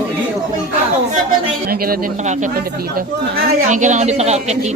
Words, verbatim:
Ngayon ka lang din makakit ulit dito. Ngayon ka lang ulit makakit dito.